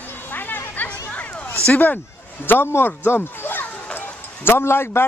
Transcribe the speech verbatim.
Steven, jump more, jump. Jump like back.